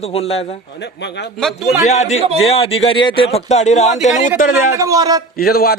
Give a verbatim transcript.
Phone लायचा मग जे अधिकारी आहे ते फक्त आडी राहा त्यांनी उत्तर द्या.